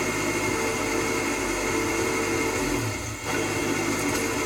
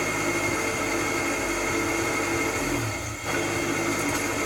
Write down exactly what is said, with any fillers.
(no speech)